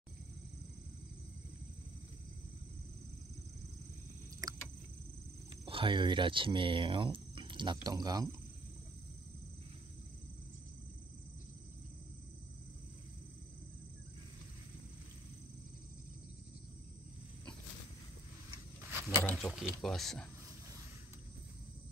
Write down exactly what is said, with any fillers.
화요일 아침이에요. 낙동강. 노란 조끼 입고 왔어.